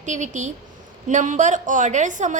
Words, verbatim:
activity number order समज